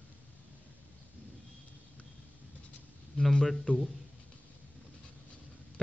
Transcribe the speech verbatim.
Number two,